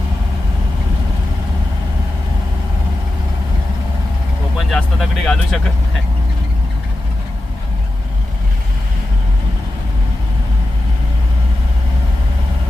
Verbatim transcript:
तो पण जास्त दगडी घालू शकत नाही.